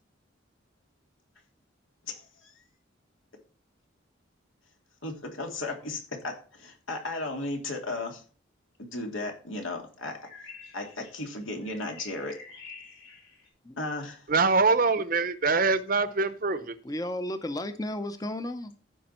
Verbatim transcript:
Look, I'm sorry, Scott. I, I don't mean to uh, do that. You know, I, I I keep forgetting you're not Jared. Uh, now hold on a minute. That has not been proven. We all look alike now. What's going on?